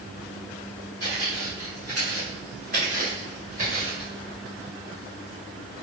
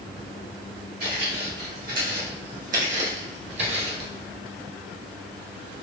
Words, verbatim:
(no speech)